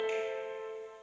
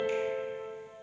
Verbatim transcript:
(no speech)